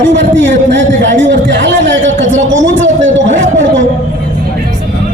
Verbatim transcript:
गाडीवरती येत नाही, ते गाडीवरती आले नाही का कचरा कोण उचलत नाही, तो घरात पडतो.